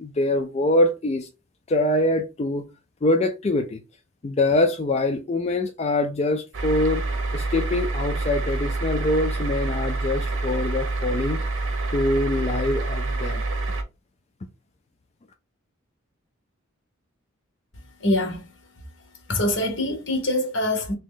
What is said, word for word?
their worth is tied to productivity. Thus, while women are just for stepping outside traditional roles, men are just for the falling to live of them. Yeah. Society teaches us